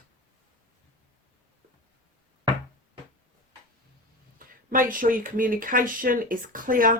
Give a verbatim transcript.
Make sure your communication is clear